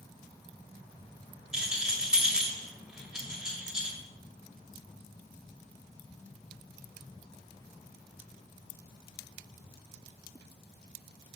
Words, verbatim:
(no speech)